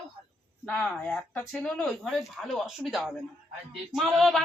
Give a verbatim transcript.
না একটা ছেলে হলো ওই ঘরে ভালো অসুবিধা হবে না। মা বাবা